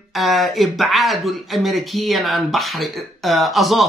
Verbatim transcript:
إبعاد الأمريكيين عن بحر أزوف